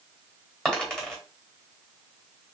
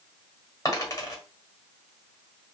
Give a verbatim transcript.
(no speech)